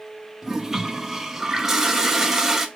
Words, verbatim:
(no speech)